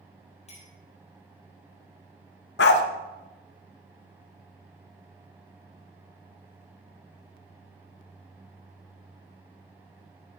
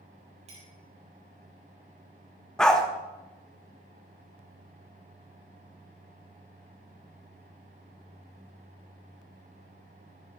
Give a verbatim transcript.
(no speech)